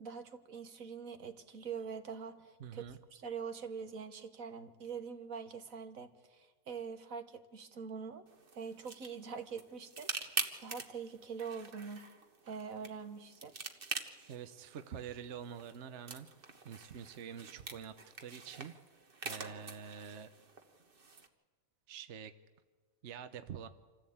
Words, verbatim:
daha çok insülini etkiliyor ve daha Hı kötü hı. sonuçlara yol açabiliriz. Yani şekerden izlediğim bir belgeselde e, fark etmiştim bunu. E, çok iyi idrak etmiştim. Daha tehlikeli olduğunu e, öğrenmiştim. Evet, sıfır kalorili olmalarına rağmen insülin seviyemizi çok oynattıkları için ee, şey yağ depola